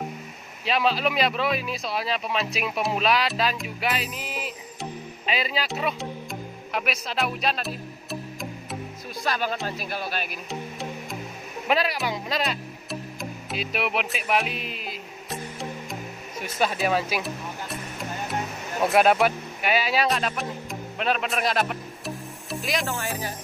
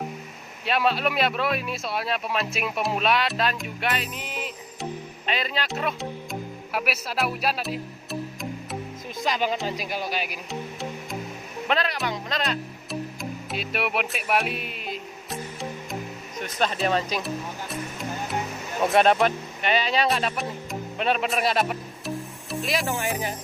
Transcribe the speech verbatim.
Ya maklum ya bro, ini soalnya pemancing pemula dan juga ini airnya keruh. Habis ada hujan tadi. Susah banget mancing kalau kayak gini. Benar nggak bang? Benar nggak? Itu bontek Bali. Susah dia mancing. Oh nggak dapat. Kayaknya nggak dapat nih. Bener-bener nggak dapat. Lihat dong airnya.